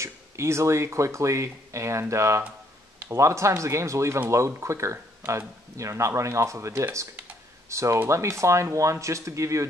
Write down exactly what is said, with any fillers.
easily, quickly, and uh, a lot of times the games will even load quicker, uh, you know, not running off of a disk. So let me find one just to give you a